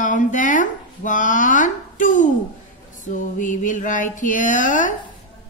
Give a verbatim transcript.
Count them. One, two. So we will write here